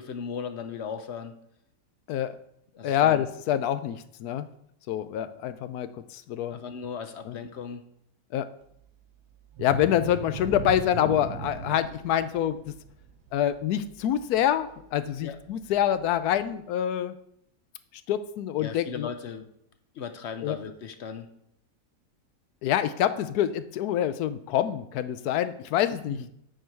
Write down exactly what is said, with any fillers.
für 'n Monat und dann wieder aufhören. Äh, Das ist ja, das dann ist dann auch nichts, ne? So, ja, einfach mal kurz wieder einfach nur als ja. Ablenkung. Ja. Ja, wenn, dann sollte man schon dabei sein, aber ha halt, ich meine so, das äh, nicht zu sehr, also sich Ja. zu sehr da rein, äh, stürzen und Ja, viele denken Leute übertreiben da ja. wirklich dann. Ja, ich glaube, das wird jetzt immer mehr so im Kommen, kann das sein? Ich weiß es nicht.